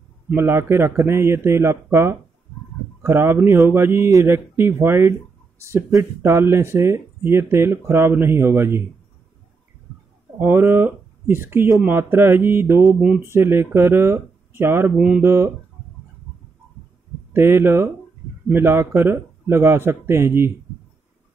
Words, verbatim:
मिला के रख दें। ये तेल आपका ख़राब नहीं होगा जी। रेक्टिफाइड स्पिरिट डालने से ये तेल ख़राब नहीं होगा जी। और इसकी जो मात्रा है जी, दो बूंद से लेकर चार बूंद तेल मिलाकर लगा सकते हैं जी।